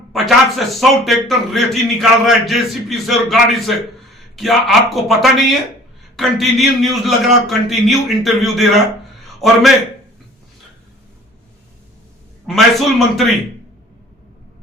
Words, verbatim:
पचास से सौ ट्रैक्टर रेती निकाल रहा है जेसीबी से और गाड़ी से। क्या आपको पता नहीं है? कंटिन्यू न्यूज लग रहा, कंटिन्यू इंटरव्यू दे रहा। और मैं महसूल मंत्री